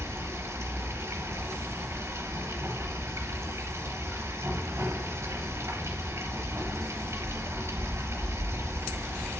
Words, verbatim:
(no speech)